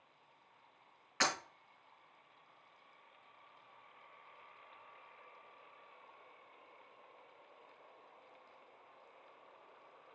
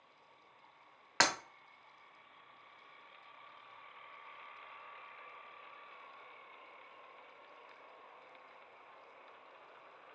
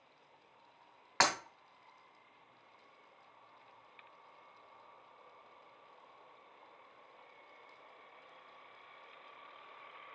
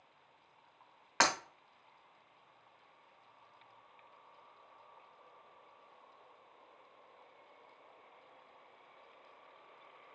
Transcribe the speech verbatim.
(no speech)